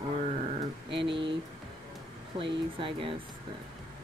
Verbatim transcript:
or any plays, I guess, but